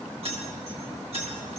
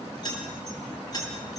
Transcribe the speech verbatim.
(no speech)